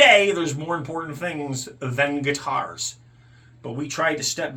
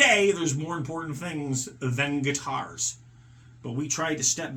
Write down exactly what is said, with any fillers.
Today, there's more important things than guitars. But we tried to step